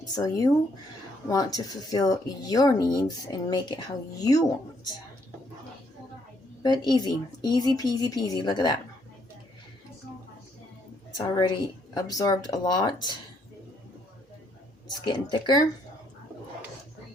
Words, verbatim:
So you want to fulfill your needs and make it how you want. But easy. Easy peasy peasy. Look at that. It's already absorbed a lot. It's getting thicker.